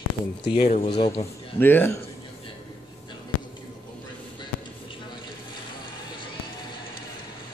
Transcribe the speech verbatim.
when theater was open. Yeah.